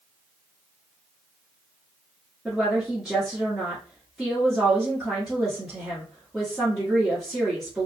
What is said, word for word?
But whether he jested or not, Theo was always inclined to listen to him with some degree of serious belief.